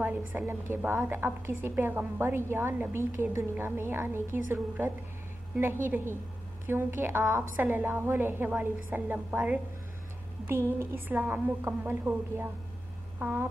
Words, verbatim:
अलैहि वसल्लम के बाद अब किसी पैगंबर या नबी के दुनिया में आने की ज़रूरत नहीं रही, क्योंकि आप सल्लल्लाहु अलैहि वसल्लम पर दीन इस्लाम मुकम्मल हो गया। आप